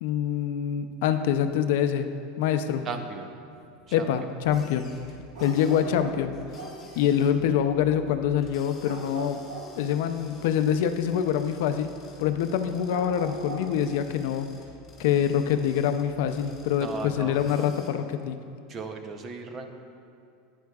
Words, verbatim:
Mm, antes, antes de ese, maestro. Champion. Epa, Champion. Champion. Él llegó a Champion y él empezó a jugar eso cuando salió, pero no, ese man, pues él decía que ese juego era muy fácil. Por ejemplo, él también jugaba Valorant conmigo y decía que no, que Rocket League era muy fácil, pero no, pues no. Él era una rata para Rocket League. Yo, yo soy rank